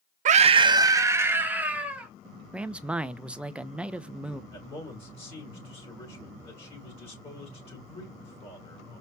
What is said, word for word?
Ram's mind was like a night of moon. At moments it seemed to Sir Richmond that she was disposed to agree with father on